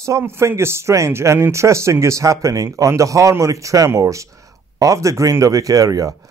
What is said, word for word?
Something strange and interesting is happening on the harmonic tremors of the Grindavik area.